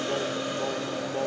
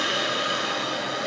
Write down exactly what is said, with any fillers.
(no speech)